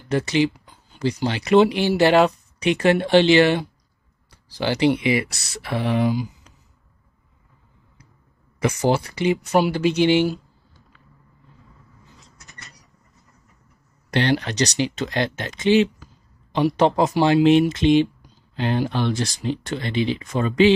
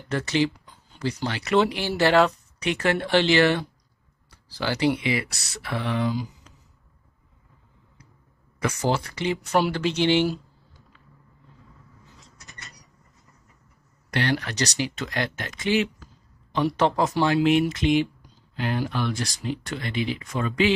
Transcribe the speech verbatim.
the clip with my clone in that I've taken earlier. So I think it's um, the fourth clip from the beginning. Then I just need to add that clip on top of my main clip, and I'll just need to edit it for a bit.